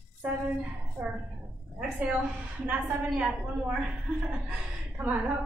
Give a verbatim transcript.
seven, or exhale, not seven yet, one more. Come on up.